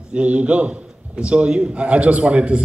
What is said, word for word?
Here you go. It's all you. I, I just wanted to